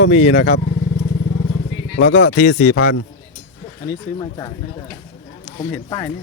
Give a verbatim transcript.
ก็มีนะครับแล้วก็ทีสี่พันอันนี้ซื้อมาจากน่าจะผมเห็นป้ายนี่